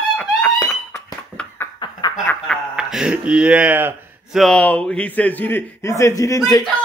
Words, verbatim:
Yeah. So he says he did. He says he didn't take.